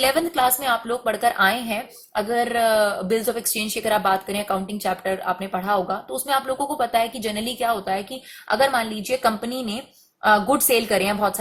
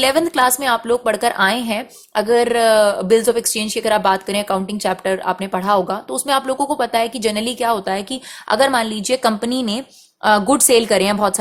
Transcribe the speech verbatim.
eleventh class में आप लोग पढ़कर आए हैं, अगर बिल्स ऑफ एक्सचेंज की अगर आप बात करें, अकाउंटिंग चैप्टर आपने पढ़ा होगा, तो उसमें आप लोगों को पता है कि जनरली क्या होता है कि अगर मान लीजिए कंपनी ने गुड सेल करे हैं बहुत